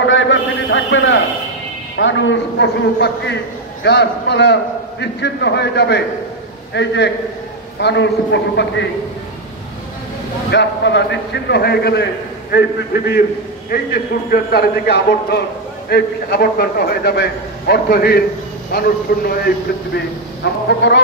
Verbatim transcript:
Driver তিনি থাকবে না, মানুষ পশু পাখি গাছপালা নিশ্চিন্ন হয়ে যাবে। এই যে মানুষ পশু পাখি গাছপালা নিশ্চিন্ন হয়ে গেলে এই পৃথিবীর এই যে সূর্যের চারিদিকে আবর্তন, এই আবর্তনটা হয়ে যাবে অর্থহীন, মানুষ শূন্য এই পৃথিবী।